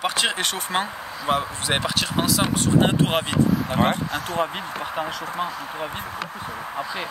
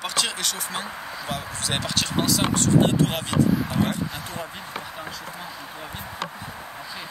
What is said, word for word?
Partir échauffement, on va, vous allez partir ensemble sur un tour à vide. Ouais. Un tour à vide, vous partez en échauffement, un tour à vide. Après,